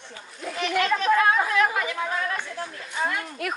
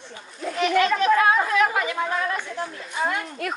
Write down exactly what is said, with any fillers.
Le queda para la calle, más la gracia también. A ver.